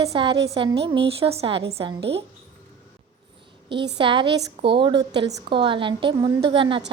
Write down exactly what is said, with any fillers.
శారీస్ అన్నీ మీషో శారీస్ అండి. ఈ శారీస్ కోడ్ తెలుసుకోవాలంటే ముందుగా నా